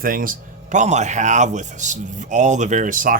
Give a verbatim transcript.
things. The problem I have with all the various socket